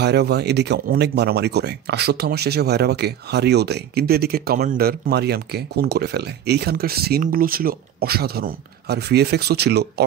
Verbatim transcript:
ভাইরাভা এদিকে অনেক মারামারি করে। অশ্বত্থামা শেষে ভাইরাভাকে হারিয়েও দেয়, কিন্তু এদিকে কমান্ডার মারিয়ামকে খুন করে ফেলে। এইখানকার সিনগুলো ছিল অসাধারণ, আর ভিএফএক্সও ছিল